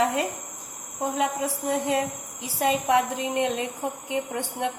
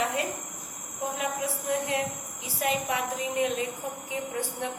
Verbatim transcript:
है। पहला प्रश्न है, ईसाई पादरी ने लेखक के प्रश्न